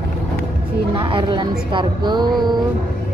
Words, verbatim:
China Airlines Cargo.